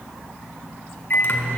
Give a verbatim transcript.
(no speech)